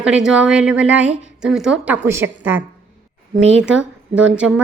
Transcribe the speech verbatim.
कडे जो अवेलेबल आहे तुम्ही तो टाकू शकतात। मी इथं दोन चम्मच